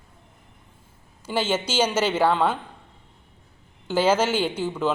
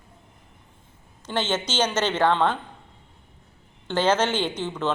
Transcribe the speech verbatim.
ಇನ್ನು ಯತಿ ಅಂದರೆ ವಿರಾಮ, ಲಯದಲ್ಲಿ ಯತಿ ಬಿಡುವ